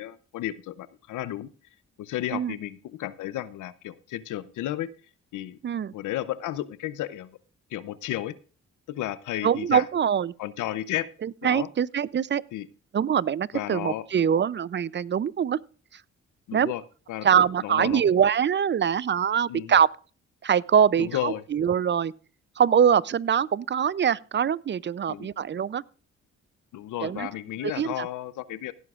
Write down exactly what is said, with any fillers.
quan điểm vừa rồi bạn cũng khá là đúng. Hồi xưa đi học thì Ừm. mình cũng cảm thấy rằng là, kiểu, trên trường, trên lớp ấy, thì Ừm. hồi đấy là vẫn áp dụng cái cách dạy, ờ, kiểu, một chiều ấy, tức là thầy thì Đúng, đúng giảng, rồi. còn trò thì chép. Chính xác, Đó, chính xác, chính xác. thì Đúng rồi, bạn nói cái và từ một nó chiều á là hoàn toàn đúng luôn á. Đúng Nếu rồi, học và nó, kiểu, trò mà nó hỏi nó nó nhiều quá á là á hả bị Ừm. cọc, thầy cô bị Đúng khó rồi. chịu rồi không ưa học sinh đó cũng có nha, có rất nhiều trường hợp như Đúng. vậy luôn á. Đúng rồi, Dẫn đến và mình mình nghĩ là lý là do do cái việc